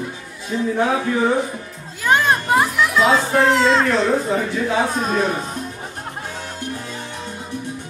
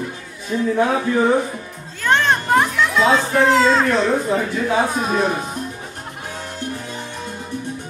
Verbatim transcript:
Şimdi ne yapıyoruz? Yiyorum, pasta. Pastayı yemiyoruz. Önce dans ediyoruz.